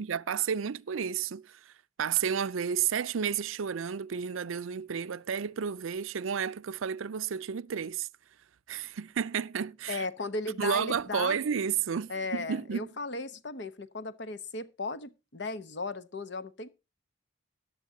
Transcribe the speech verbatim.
Já passei muito por isso. Passei uma vez sete meses chorando, pedindo a Deus um emprego, até ele prover. Chegou uma época que eu falei pra você, eu tive três. É, quando ele dá, Logo ele dá. após isso. É, eu falei isso também. Falei, quando aparecer, pode dez horas, doze horas, não tem